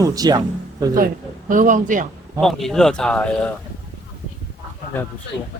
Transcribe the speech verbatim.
醋酱，对不对？对，荷包酱。凤梨热茶来了，看起来不错。